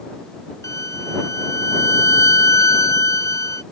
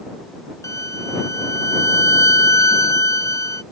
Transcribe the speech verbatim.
(no speech)